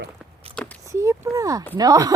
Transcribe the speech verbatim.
Zebra. No.